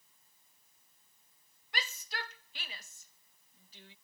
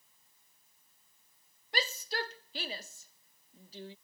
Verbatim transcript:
Mister Penis, do you